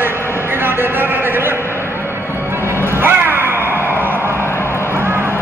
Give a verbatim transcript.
Cái nào để ra là để